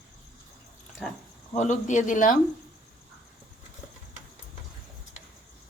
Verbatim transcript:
হলুদ দিয়ে দিলাম,